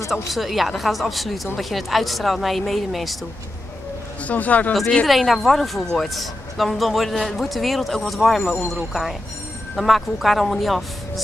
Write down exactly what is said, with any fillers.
Ja, daar gaat het absoluut om, dat je het uitstraalt naar je medemens toe. Dus dan zou dan dat weer... iedereen daar warm voor wordt. Dan, dan wordt, de, wordt de wereld ook wat warmer onder elkaar. Dan maken we elkaar allemaal niet af.